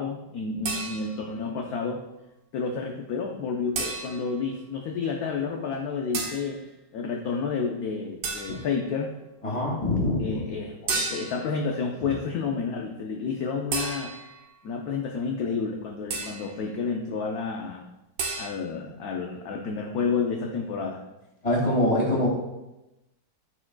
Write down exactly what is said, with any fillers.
en, en el torneo pasado, pero se recuperó, volvió cuando dice, no sé si llegaste a ver la propaganda de dice el retorno de, de, de Faker. Ajá. Eh, eh, esta presentación fue fenomenal, le, le hicieron una, una presentación increíble cuando, cuando Faker entró a la, al, al, al primer juego de esa temporada. Ah, es como, es como